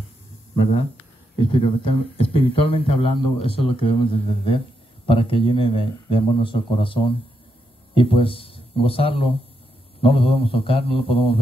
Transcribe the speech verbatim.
¿verdad? Espiritualmente hablando, eso es lo que debemos entender para que llene de, de amor nuestro corazón y pues gozarlo. No lo podemos tocar, no lo podemos ver.